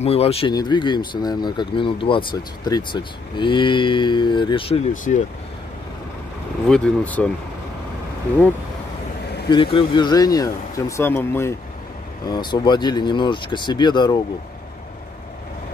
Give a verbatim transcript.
Мы вообще не двигаемся, наверное, как минут двадцать-тридцать. И решили все выдвинуться. Вот, перекрыв движение, тем самым мы освободили немножечко себе дорогу.